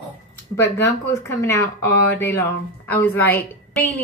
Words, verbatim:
But gunk was coming out all day long. I was like,